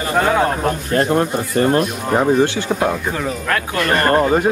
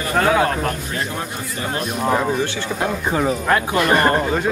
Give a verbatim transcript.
Come il prossimo? Guarda, dove sei scappato? Eccolo! Eccolo! No, dove sei